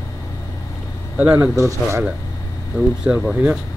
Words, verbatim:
الآن نقدر نظهر على الويب سيرفر هنا.